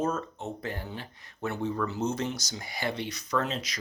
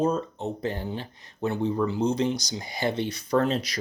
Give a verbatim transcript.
door open when we were moving some heavy furniture